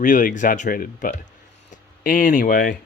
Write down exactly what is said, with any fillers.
really exaggerated. But anyway,